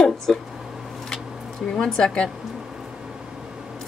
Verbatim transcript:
Give me one second.